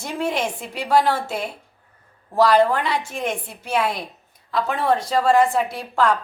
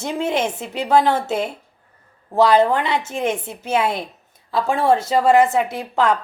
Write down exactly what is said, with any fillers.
जी मी recipe बनवते वाळवणाची recipe आहे. आपण वर्षभरासाठी पाप